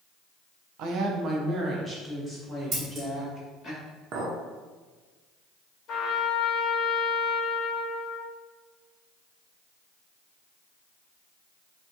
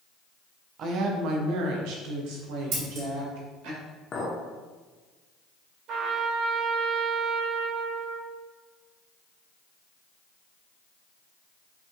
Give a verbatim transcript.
I had my marriage to explain to Jack.